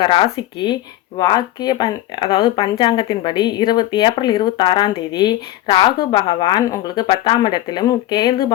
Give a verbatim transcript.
ராசிக்கு வாக்கிய பஞ் அதாவது பஞ்சாங்கத்தின்படி இருபத்தி ஏப்ரல் இருபத்தி ஆறாம் தேதி ராகு பகவான் உங்களுக்கு பத்தாம் இடத்திலும் கேது